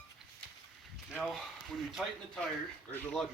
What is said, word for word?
Now, when you tighten the tire, or the lug